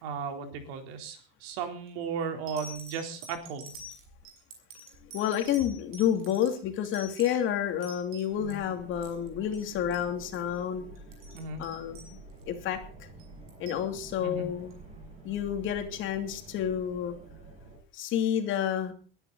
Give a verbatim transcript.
uh what do you call this? Some more on just at home. Well, I can do both because uh, theater, um, you will have um, really surround sound Mm-hmm. uh, effect, and Mm-hmm. also you get a chance to see the